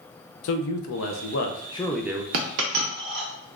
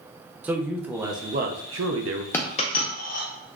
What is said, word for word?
So youthful as he was, surely they were